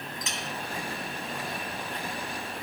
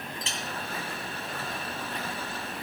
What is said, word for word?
(no speech)